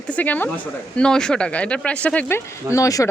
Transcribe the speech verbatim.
কেমন নয়শো টাকা, এটার প্রাইসটা থাকবে নয়শো টাকা।